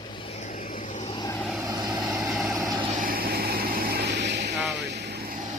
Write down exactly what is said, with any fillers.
આવે